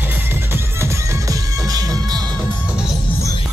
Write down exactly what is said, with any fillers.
(no speech)